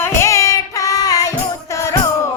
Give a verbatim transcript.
હેઠા ઉતરો